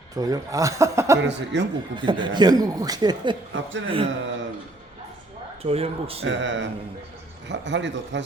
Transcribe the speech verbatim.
조용. 아. 그래서 영국 국기인데. 영국 국기. 앞전에는 조영국 씨. 예, 음. 할리도 타시.